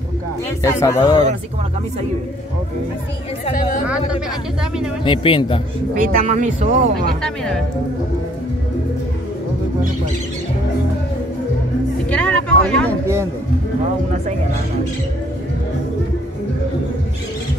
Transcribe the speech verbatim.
El Salvador. Así como la camisa Ibe. Okay. Así, El Salvador. Ah, también aquí está, mira. Ni pinta. Pinta más mi soba. Aquí está, mira. Si quieres se la pongo yo. No entiendo. No, una señal.